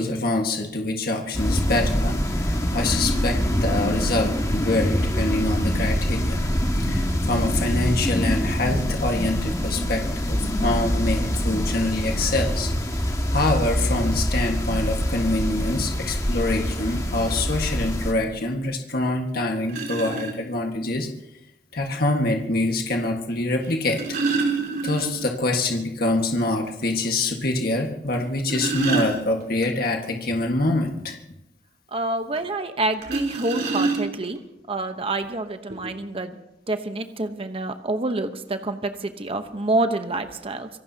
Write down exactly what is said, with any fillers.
Have answered to which option is better, I suspect the result will vary depending on the criteria. From a financial and health-oriented perspective, home-made food generally excels. However, from the standpoint of convenience, exploration, or social interaction, restaurant dining provides advantages that homemade meals cannot fully replicate. Thus, the question becomes not which is superior, but which is more appropriate at a given moment. Uh, well, I agree wholeheartedly. Uh, the idea of determining a definitive winner overlooks the complexity of modern lifestyles.